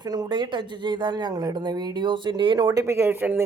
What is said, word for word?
കൂടെ ടച്ച് ചെയ്താൽ ഞങ്ങളിടുന്ന വീഡിയോസിൻ്റെ നോട്ടിഫിക്കേഷൻ